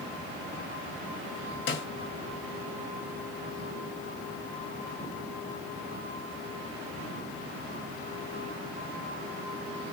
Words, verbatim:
(no speech)